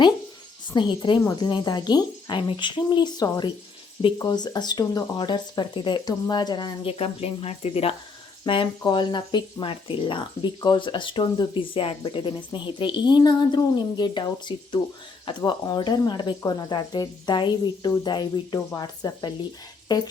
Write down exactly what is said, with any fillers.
ಸ್ನೇಹಿತರೆ, ಮೊದಲನೇದಾಗಿ I am extremely sorry because ಅಷ್ಟೊಂದು ಆರ್ಡರ್ಸ್ ಬರ್ತಿದೆ. ತುಂಬ ಜನ ನನಗೆ ಕಂಪ್ಲೇಂಟ್ ಮಾಡ್ತಿದ್ದೀರಾ, ಮ್ಯಾಮ್ ಕಾಲ್ನ ಪಿಕ್ ಮಾಡ್ತಿಲ್ಲ ಬಿಕಾಸ್ ಅಷ್ಟೊಂದು ಬ್ಯುಸಿ ಆಗಿಬಿಟ್ಟಿದ್ದೇನೆ. ಸ್ನೇಹಿತರೆ, ಏನಾದರೂ ನಿಮಗೆ ಡೌಟ್ಸ್ ಇತ್ತು ಅಥವಾ ಆರ್ಡರ್ ಮಾಡಬೇಕು ಅನ್ನೋದಾದರೆ ದಯವಿಟ್ಟು ದಯವಿಟ್ಟು ವಾಟ್ಸಪ್ಪಲ್ಲಿ